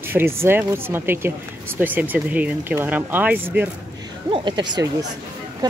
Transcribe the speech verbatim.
Фризе, вот смотрите, сто семьдесят гривен килограмм. Айсберг. Ну, это все есть.